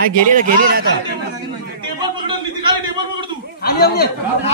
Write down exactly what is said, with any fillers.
गेली ना गेली ना आता टेबल पकड टेबल पकड तू